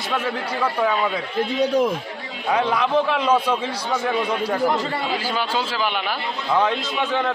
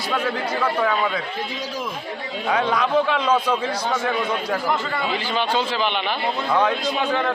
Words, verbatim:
মাছে বিক্রি করতে হয় আমাদের কেজি কত লাভ হোক আর লস হোক ইলিশ মাছের ইলিশ মাছ চলছে ভালো না? হ্যাঁ ইলিশ মাছ